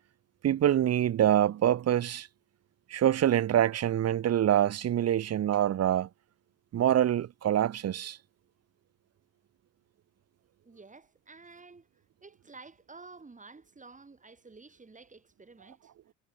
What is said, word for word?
People need uh, purpose, social interaction, mental uh, stimulation, or uh, moral collapses. Yes, and it's like a months long isolation, like experiment.